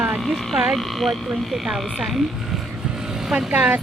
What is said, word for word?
uh, gift card worth twenty thousand. Pagka